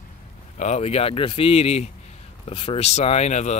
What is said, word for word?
Oh, we got graffiti. The first sign of a